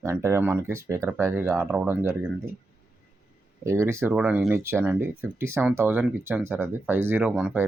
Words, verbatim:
వెంటనే మనకి speaker package order అవ్వడం జరిగింది. ఏవి రిసీవర్ కూడా నేను ఇచ్చానండి. ఫిఫ్టీ సెవెన్ థౌజండ్కి ఇచ్చాను సార్. అది ఫైవ్ జీరో వన్ ఫైవ్